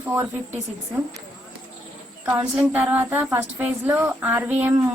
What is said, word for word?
Four fifty six. Counselling తర్వాత first ఫేజ్లో RVM